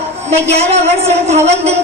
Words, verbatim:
मैं ग्यारह वर्ष धावक